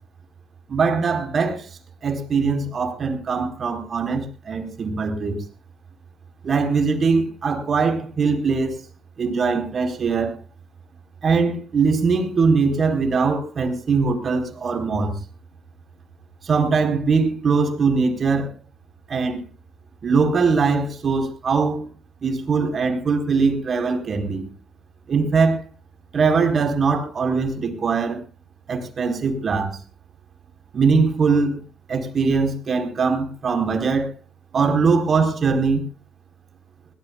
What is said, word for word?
But the best experience often come from honest and simple trips, like visiting a quiet hill place, enjoying fresh air, and listening to nature without fancy hotels or malls. Sometimes being close to nature and local life shows how peaceful and fulfilling travel can be. In fact, travel does not always require expensive plans. Meaningful experience can come from budget or low cost journey